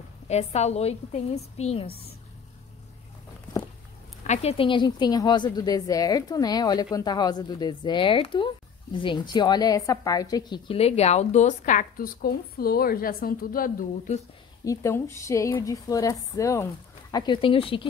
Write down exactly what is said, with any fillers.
essa aloe que tem espinhos. Aqui tem, a gente tem a rosa do deserto, né? Olha quanta rosa do deserto. Gente, olha essa parte aqui, que legal, dos cactos com flor, já são tudo adultos e tão cheio de floração. Aqui eu tenho o chique